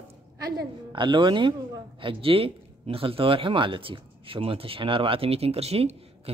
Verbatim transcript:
علوني حجي نخلت ورح مالتي شو منتش حنا أربعة مئتين قرشي